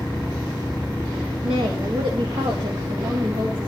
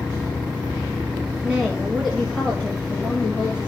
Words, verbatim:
Nay, would it be politic for one who holds a